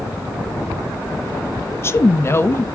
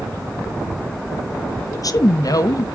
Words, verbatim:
Don't you know